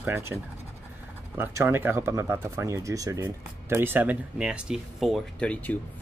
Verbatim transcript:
Scratching. Electronic, I hope I'm about to find you a juicer, dude. thirty-seven, nasty, four, thirty-two.